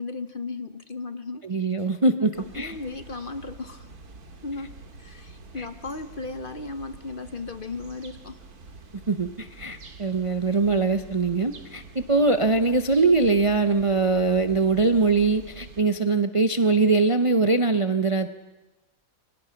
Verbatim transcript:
எந்திரின்னு எந்திரிக்க மாட்டாங்க. ஐயய்யோ! அதுக்கப்புறம் எந்திரிக்கலாமான்னு இருக்கும். எங்க அப்பாவும் பிள்ளைய எல்லாரும் ஏமாத்துறீங்கடா சேர்ந்து அப்படிங்கிற மாரி இருக்கும். ரொம்ப ரொம்ப அழகா சொன்னீங்க. இப்போ அ நீங்க சொன்னீங்க இல்லையா, நம்ம இந்த உடல் மொழி, நீங்க சொன்ன அந்த பேச்சு மொழி இது எல்லாமே ஒரே நாள்ல வந்துராது.